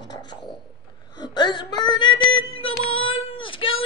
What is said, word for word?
It's burning in, come on, Skelly!